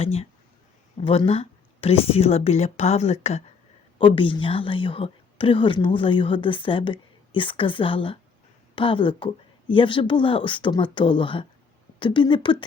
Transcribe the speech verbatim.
Вона присіла біля Павлика, обійняла його, пригорнула його до себе і сказала: «Павлику, я вже була у стоматолога, тобі не потрібно